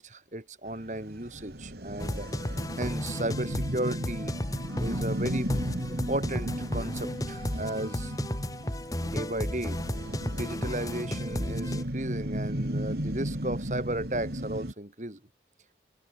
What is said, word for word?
its online usage, and hence cybersecurity is a very important concept as day by day digitalization is increasing and uh, the risk of cyber attacks are also increasing.